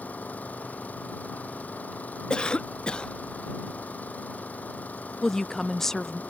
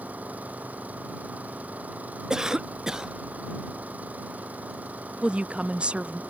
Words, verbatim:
Will you come and serve me?